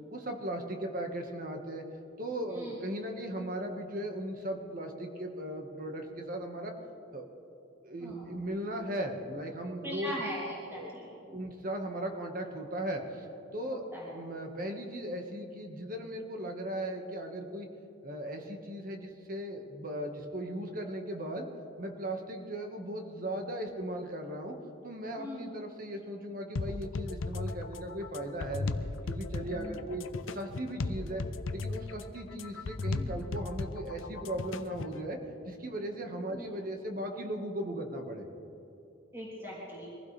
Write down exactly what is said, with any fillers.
वो सब प्लास्टिक के पैकेट्स में आते हैं। तो अ, कहीं न कहीं हमारा भी जो है उन सब प्लास्टिक के प प्रोडक्ट्स के साथ हमारा अ, इ इ हाँ, मिलना है। लाइक हम मिलना रोज़ है एग्ज़ैक्टली उनके साथ हमारा कॉन्टैक्ट होता है। तो होता है। म पहली चीज़ ऐसी कि जिधर मेरे को लग रहा है कि अगर कोई अ, ऐसी चीज़ है जिससे ब जिसको यूज़ करने के बाद मैं प्लास्टिक जो है वो बहुत ज़्यादा इस्तेमाल कर रहा हूँ, तो मैं अपनी हुँ, तरफ से ये सोचूँगा कि भाई ये चीज़ इस्तेमाल करने का कोई फ़ायदा है नहीं। क्योंकि चलिए अगर कोई सस्ती भी चीज़ है, लेकिन उस सस्ती चीज़ से कहीं कल को हमें कोई ऐसी प्रॉब्लम ना हो जाए, जिसकी वज़ह से हमारी हुँ, वज़ह से बाकी लोगों को भुगतना पड़े। एग्ज़ैक्टली